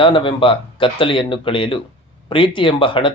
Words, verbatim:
ಜ್ಞಾನವೆಂಬ ಕತ್ತಲೆಯನ್ನು ಕಳೆಯಲು ಪ್ರೀತಿ ಎಂಬ ಹಣ